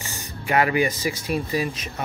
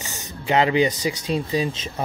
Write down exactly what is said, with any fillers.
It's got to be a sixteenth inch